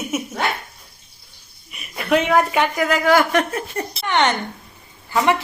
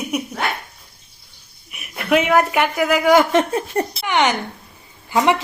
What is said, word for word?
কই মাছ কাটছে দেখো থামা।